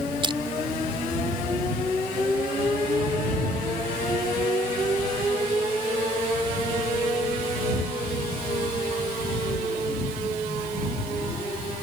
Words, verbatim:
(no speech)